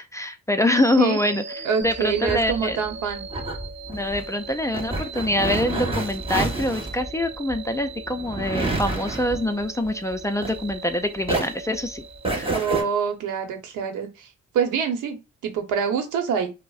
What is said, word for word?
Pero Sí, bueno, de ok, no pronto es le, como le- tan fan. no, de pronto le doy una oportunidad a ver el documental, pero es casi documentales así como de famosos, no me gusta mucho, me gustan los documentales de criminales, eso sí. Oh, claro, claro. Pues bien, sí, tipo para gustos hay.